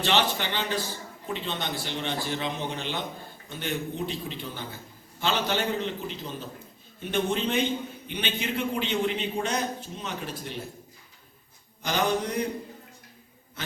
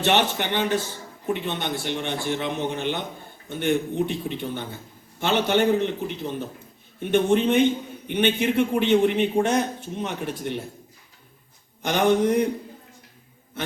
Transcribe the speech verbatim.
ஜார்ஜ் பெர்னாண்டஸ் கூட்டிகிட்டு வந்தாங்க, செல்வராஜ், ராம்மோகன் எல்லாம் வந்து ஊட்டி கூட்டிகிட்டு வந்தாங்க. பல தலைவர்களை கூட்டிகிட்டு வந்தோம். இந்த உரிமை இன்னைக்கு இருக்கக்கூடிய உரிமை கூட சும்மா கிடைச்சதில்லை. அதாவது